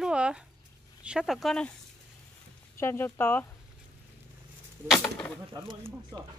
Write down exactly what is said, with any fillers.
Đùa sát tao con này chăn cho to